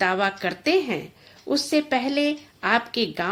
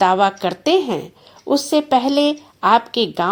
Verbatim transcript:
दावा करते हैं, उससे पहले आपके गांव